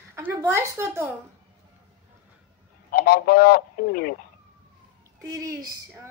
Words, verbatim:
আপনার বয়স কত? আমার বয়স তিরিশ। তিরিশ।